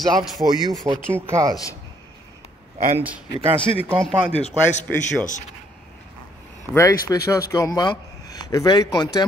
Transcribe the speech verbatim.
reserved for you for two cars, and you can see the compound is quite spacious. Very spacious compound, a very contemporary